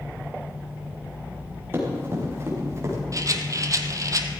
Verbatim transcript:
(no speech)